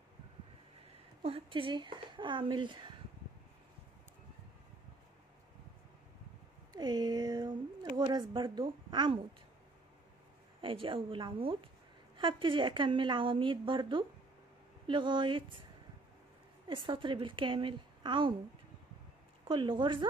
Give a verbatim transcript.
Och هبتدي اعمل غرز برضو عمود. ادي اول عمود، هبتدي اكمل عواميد برضو لغاية السطر بالكامل عمود. كل غرزة